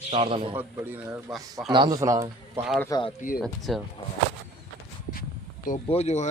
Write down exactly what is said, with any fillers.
शारदा में बहुत बड़ी नहर, नाम तो सुना है, पहाड़ से आती है। अच्छा हाँ, तो वो जो है